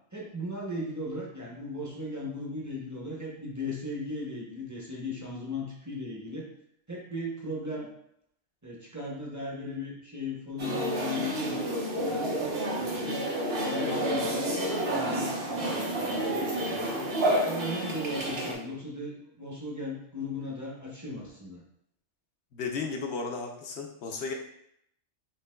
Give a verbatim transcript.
Hep bunlarla ilgili olarak, yani bu Volkswagen grubuyla ilgili olarak hep bir D S G ile ilgili, D S G şanzıman tüpüyle ilgili hep bir problem e, çıkardığına dair böyle bir şey forumda okuyorum. Yoksa da Volkswagen grubuna da açığım aslında. Dediğin gibi bu arada haklısın. Volkswagen